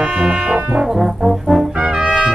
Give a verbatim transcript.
(no speech)